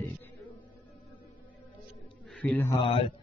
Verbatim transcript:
फिलहाल